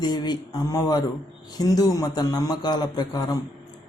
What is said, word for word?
దేవి అమ్మవారు హిందూ మత నమ్మకాల ప్రకారం